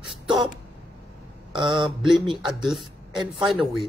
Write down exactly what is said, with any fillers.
Stop uh, blaming others and find a way